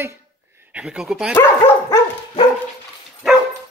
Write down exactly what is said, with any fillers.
Heb ik ook op uit?